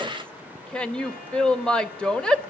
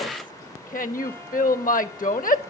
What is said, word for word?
Can you fill my donut?